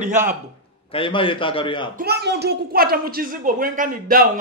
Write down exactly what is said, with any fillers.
rehab kayema yetaaga rehab kuba muntu okukwata mu kizigo bwenkanidde awo